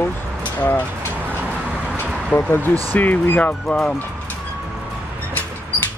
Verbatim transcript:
Uh, but as you see, we have um,